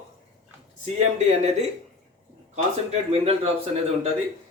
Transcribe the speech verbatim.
CMD అనేది concentrate mineral drops అనేది ఉంటుంది.